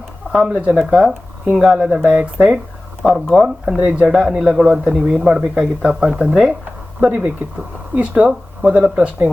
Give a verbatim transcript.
ಆಮ್ಲಜನಕ, ಇಂಗಾಲದ dioxide, argon ಅಂದರೆ ಜಡ ಅನಿಲಗಳು ಅಂತ ನೀವೇನು ಮಾಡಬೇಕಾಗಿತ್ತಪ್ಪ ಅಂತಂದರೆ ಬರಿಬೇಕಿತ್ತು. ಇಷ್ಟು ಮೊದಲ ಪ್ರಶ್ನೆ.